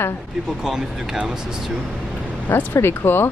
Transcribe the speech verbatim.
People call me to do canvases too. That's pretty cool.